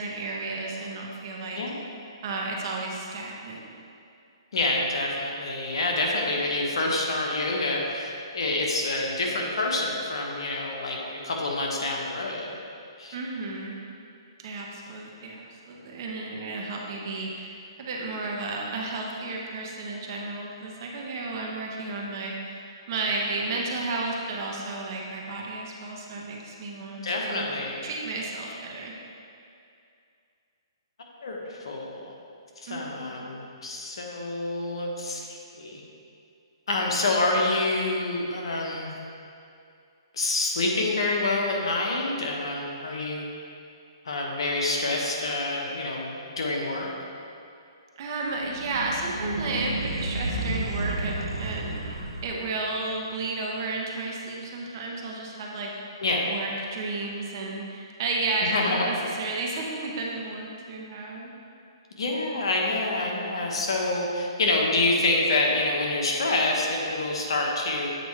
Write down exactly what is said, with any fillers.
areas and not feel like Yeah. uh, it's always stagnant. Yeah, definitely. Yeah, definitely. When you first start yoga, i- it's a different person from, you know, like a couple of months down the road. Mm-hmm. Absolutely, absolutely. And it'll help you be a bit more of a, a healthier person in general. Because it's like, okay, well, I'm working on my my mental health, but also like my body as well. So it makes me want to Definitely. treat myself better. Wonderful. Mm-hmm. Um, so let's see. Um, so are you um sleeping very well at night? Um, are you uh very stressed uh, you know, during work? Um, yeah, sometimes I am pretty stressed during work and and it will bleed over into my sleep sometimes. I'll just have like Yeah. work dreams and uh, yeah, it's not necessarily something that I want to have. Yeah, yeah, yeah. So, you know, do you think that, you know, when you're stressed, it, it'll start to